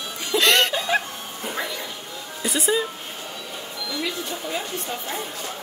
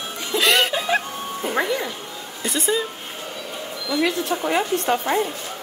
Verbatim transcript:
Right here. Is this it? Well, here's the takoyaki stuff, right?